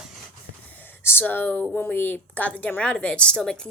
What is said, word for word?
So when we got the dimmer out of it, it still makes